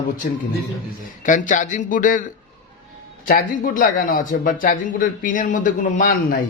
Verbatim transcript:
বুঝছেন কিনা, কারণ চার্জিং পোর্টের চার্জিং পোর্ট লাগানো আছে বাট চার্জিং পোর্টের পিনের মধ্যে কোনো মান নাই।